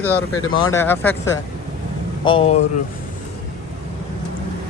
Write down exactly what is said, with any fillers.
हज़ार रुपये डिमांड है। एफ एक्स है और